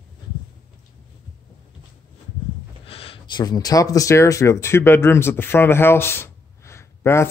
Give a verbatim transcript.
So from the top of the stairs, we got the two bedrooms at the front of the house, bathroom.